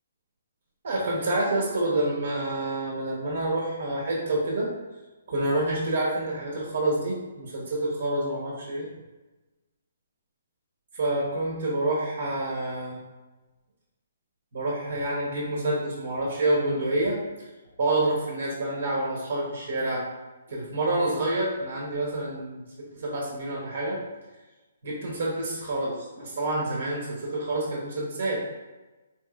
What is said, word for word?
آه، كنت ساعات يا اسطى لما لما انا اروح حته وكده، كنا نروح نشتري، عارف انت الحاجات الخرز دي، مسدسات الخرز وما اعرفش ايه. فكنت بروح آه، بروح يعني اجيب مسدس وما اعرفش ايه وبندقيه، واقعد اضرب في الناس بقى، نلعب انا واصحابي في الشارع كده. في مره وانا صغير كان عندي مثلا ست سبع سنين ولا حاجه، جبت مسدس خرز، بس طبعا زمان مسدسات الخرز كانت مسدسات.